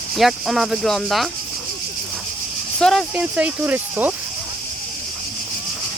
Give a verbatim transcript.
jak ona wygląda. Coraz więcej turystów.